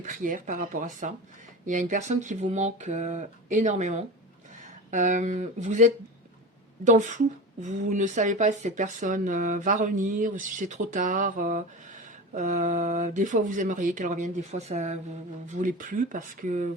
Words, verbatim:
prière par rapport à ça. Il y a une personne qui vous manque euh, énormément. Euh, vous êtes dans le flou. Vous ne savez pas si cette personne euh, va revenir ou si c'est trop tard. Euh, euh, des fois, vous aimeriez qu'elle revienne. Des fois, ça, vous ne voulez plus parce que